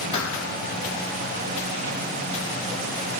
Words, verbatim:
(no speech)